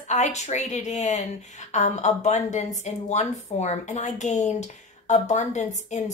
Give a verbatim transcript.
I traded in um, abundance in one form and I gained abundance in